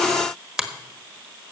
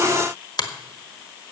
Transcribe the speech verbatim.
(no speech)